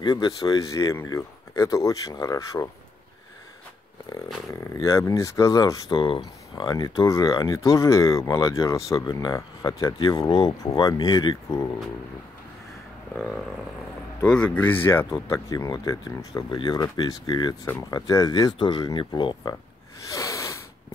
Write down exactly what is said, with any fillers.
любят свою землю. Это очень хорошо. Я бы не сказал, что они тоже, они тоже, молодежь особенно, хотят в Европу, в Америку. Тоже грязят вот таким вот этим, чтобы европейским вецам. Хотя здесь тоже неплохо.